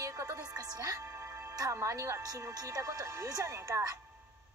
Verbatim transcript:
いうことですかしら。たまには気の利いたこと言うじゃねえか。